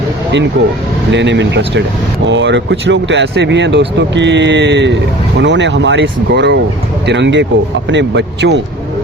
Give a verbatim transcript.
इनको लेने में इंटरेस्टेड है। और कुछ लोग तो ऐसे भी हैं दोस्तों कि उन्होंने हमारे इस गौरव तिरंगे को अपने बच्चों